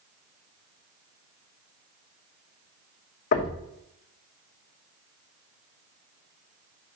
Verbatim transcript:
(no speech)